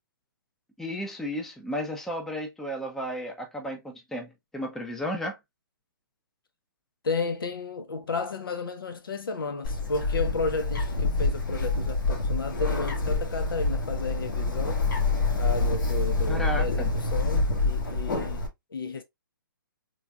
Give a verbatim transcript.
Isso, isso. Mas essa obra aí, tu, ela vai acabar em quanto tempo? Tem uma previsão já? Tem, tem, o prazo é mais ou menos umas três semanas, porque o projetista que fez o projeto dos ar-condicionado depois de Santa Catarina fazer a revisão ah, do, do, do- da Caraca. execução e, e, e